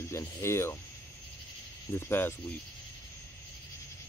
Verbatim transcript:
It's been hell this past week.